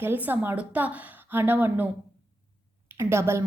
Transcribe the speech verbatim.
ಕೆಲಸ ಮಾಡುತ್ತಾ ಹಣವನ್ನು ಡಬಲ್